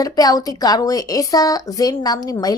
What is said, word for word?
पे આવતી કારોએ એસા ઝેન નામની મહિલા